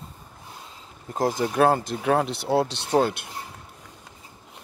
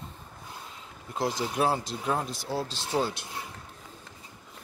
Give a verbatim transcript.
because the ground the ground is all destroyed.